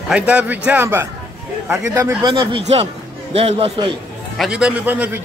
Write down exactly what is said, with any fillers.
Ahí está mi chamba. Aquí está mi pana fichamba. Deja el vaso ahí. Aquí está mi pana fichamba.